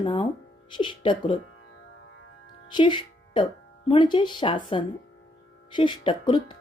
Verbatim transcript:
नाव शिष्टकृत. शिष्ट म्हणजे शासन, शिष्टकृत